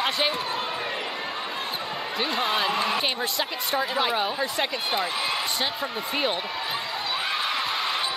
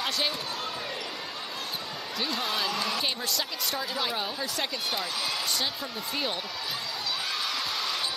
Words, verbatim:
Duhan came her second start in right, a row. Her second start. Sent from the field.